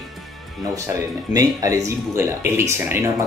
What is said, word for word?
No ho sabem. Mais allez-y, bourrez-la. El diccionari normal